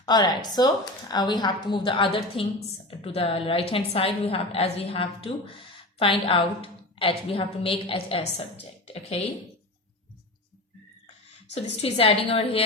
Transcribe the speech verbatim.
All right, so uh, we have to move the other things to the right hand side. We have, as we have to find out H, we have to make H as subject. Okay, so this two is adding over here.